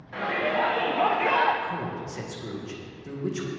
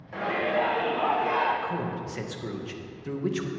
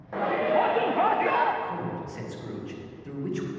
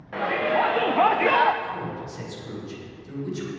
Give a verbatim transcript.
"Cold," said Scrooge. "Through which